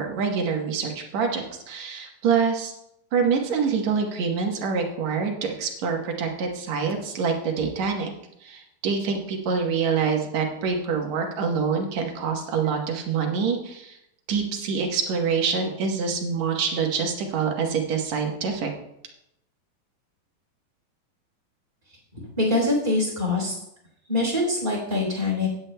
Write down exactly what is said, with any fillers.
regular research projects. Plus, permits and legal agreements are required to explore protected sites like the Titanic. Do you think people realize that paperwork alone can cost a lot of money? Deep sea exploration is as much logistical as it is scientific. Because of these costs, missions like Titanic